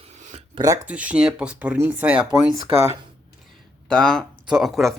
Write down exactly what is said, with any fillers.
Praktycznie pospornica japońska, ta co akurat